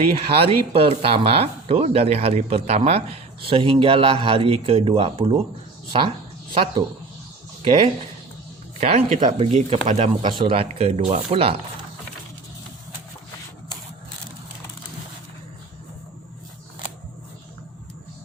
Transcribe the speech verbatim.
Dari hari pertama tuh dari hari pertama sehinggalah hari ke dua puluh satu. Okey. Sekarang kita pergi kepada muka surat kedua pula.